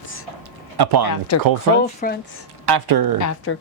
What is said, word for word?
upon after cold, cold fronts? fronts. After, after